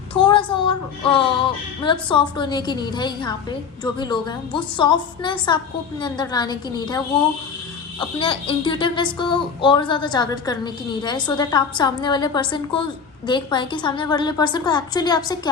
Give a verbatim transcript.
थोड़ा सा और मतलब सॉफ्ट होने की नीड है यहाँ पे। जो भी लोग हैं वो सॉफ्टनेस आपको अपने अंदर लाने की नीड है, वो अपने इंट्यूटिवनेस को और ज़्यादा जागृत करने की नीड है, सो दैट आप सामने वाले पर्सन को देख पाए कि सामने वाले पर्सन को एक्चुअली आपसे क्या